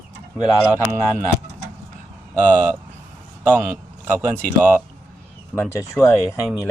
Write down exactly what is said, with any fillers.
เวลาเราทำงานหนักเอ่อต้องขับเคลื่อนสี่ล้อมันจะช่วยให้มี